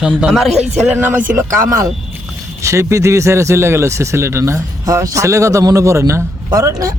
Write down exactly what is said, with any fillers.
সন্তান আমার এই ছেলের নাম ছিল কামাল। সেই পৃথিবী ছেড়ে চলে গেল সে ছেলেটা না? ছেলে কথা মনে পড়ে না? পড়ে না।